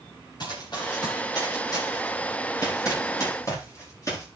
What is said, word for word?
(no speech)